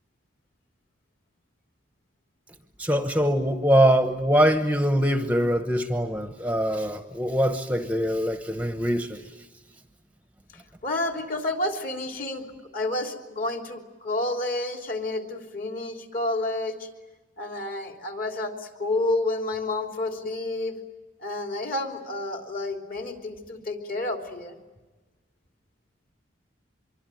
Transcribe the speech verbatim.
So, so uh, why you don't live there at this moment? Uh, wh- what's like the like the main reason? Well, because I was finishing, I was going to college. I needed to finish college, and I, I was at school when my mom first leave, and I have uh, like many things to take care of here.